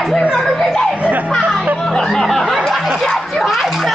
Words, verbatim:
We remember your name this time! We're gonna get you! I